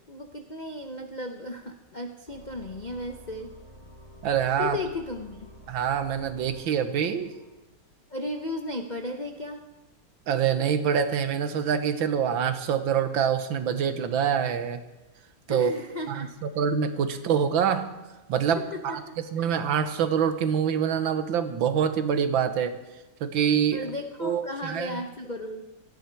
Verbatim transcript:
वो कितनी मतलब अच्छी तो नहीं है वैसे। अरे नहीं हाँ। देखी तुमने? हाँ मैंने देखी अभी। रिव्यूज नहीं पढ़े थे क्या? अरे नहीं पड़े थे, मैंने सोचा कि चलो आठ सौ करोड़ का उसने बजट लगाया है तो आठ सौ करोड़ में कुछ तो होगा। मतलब आज के समय में आठ सौ करोड़ की मूवी बनाना मतलब बहुत ही बड़ी बात है, क्योंकि और देखो तो कहाँ गए शायद आठ सौ करोड़।